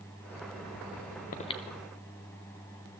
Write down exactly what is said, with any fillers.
(no speech)